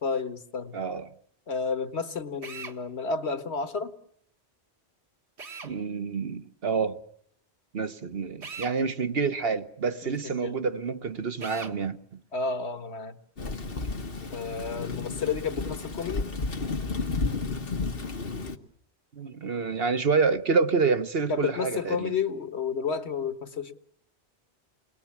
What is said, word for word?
طيب استنى. اه آه بتمثل من من قبل ألفين وعشرة. مم، اه ناس يعني مش من الجيل الحالي بس مش من لسه الجيل. موجودة، ممكن تدوس معاهم يعني. اه اه ما انا عارف. آه الممثلة دي كانت بتمثل كوميدي. مم، يعني شوية كده وكده، هي مثلت كانت كل حاجة بتمثل تقريبا. كوميدي و- ودلوقتي ما بتمثلش.